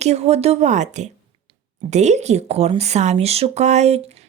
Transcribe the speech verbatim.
годувати. Дикі корм самі шукають,